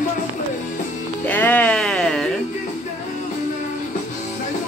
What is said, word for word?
Yes.